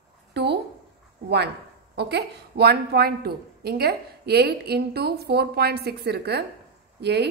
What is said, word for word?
two, one. Okay, one point two. இங்க eight into four point six இருக்கு. eight